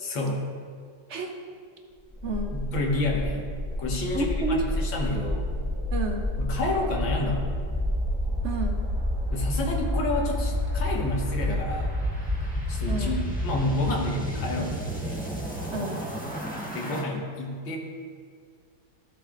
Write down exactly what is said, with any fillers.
そう。え、うん、これリアルね。これ新宿で待ち合わせしたんだけど、うん、帰ろうか悩んだの。さすがにこれはちょっと帰るの失礼だから、ちょっと、うん、まあもうご飯食べて帰ろう。うん、でご飯行って